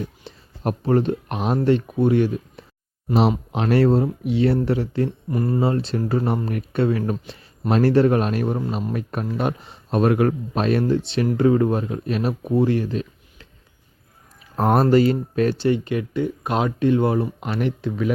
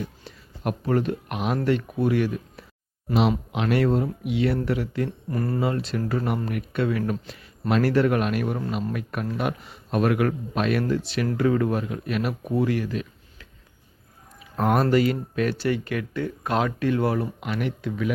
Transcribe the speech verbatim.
அப்பொழுது ஆந்தை கூறியது, நாம் அனைவரும் இயந்திரத்தின் முன்னால் சென்று நாம் நிற்க வேண்டும். மனிதர்கள் அனைவரும் நம்மை கண்டால் அவர்கள் பயந்து சென்று விடுவார்கள் என கூறியது. ஆந்தையின் பேச்சை கேட்டு காட்டில் வாழும் அனைத்து விலங்கு